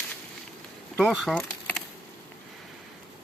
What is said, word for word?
то, що